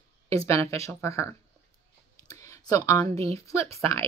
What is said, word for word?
is beneficial for her. So on the flip side,